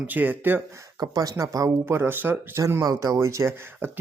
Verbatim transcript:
છે તે કપાસના ભાવ ઉપર અસર જન્માવતા હોય છે।